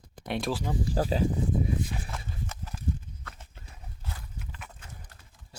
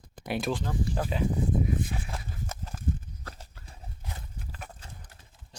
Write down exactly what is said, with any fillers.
Eindhoven, oké.